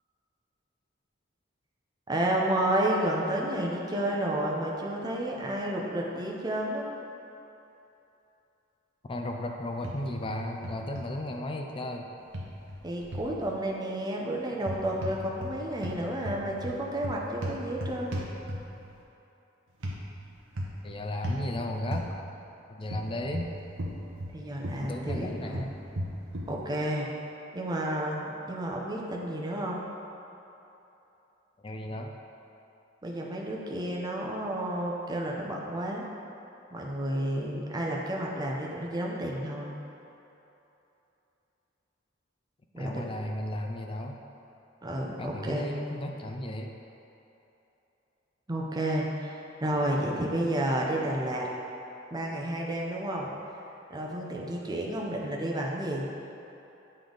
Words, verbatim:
Ê ông ơi, gần tới ngày đi chơi rồi mà chưa thấy ai rục rịch gì hết trơn á. À, rục rịch rục rịch cái gì bà, rồi tính mà tính ngày mấy đi chơi? Thì cuối tuần này nè, bữa nay đầu tuần rồi còn có mấy ngày nữa à mà chưa có kế hoạch, chưa có gì hết trơn. Thì giờ làm cái gì đâu mà gấp, giờ làm đi. Thì giờ làm Đúng thì... cái này. Ok, nhưng mà nhưng mà ông biết tin gì nữa không? Nhiều gì nữa? Bây giờ mấy đứa kia nó kêu là nó bận quá. Mọi người ai làm kế hoạch làm đi, tụi nó chỉ đóng tiền thôi. Mình làm, làm mình làm gì đâu. Ừ, Bạn ok. Nói làm gì? Ok, rồi vậy thì bây giờ đi Đà Lạt ba ngày hai đêm đúng không? Rồi phương tiện di chuyển ông định là đi bằng cái gì?